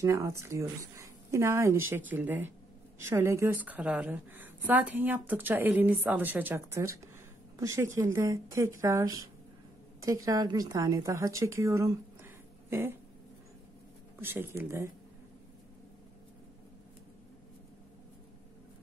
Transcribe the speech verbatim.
içine atlıyoruz. Yine aynı şekilde şöyle göz kararı. Zaten yaptıkça eliniz alışacaktır. Bu şekilde tekrar tekrar bir tane daha çekiyorum ve bu şekilde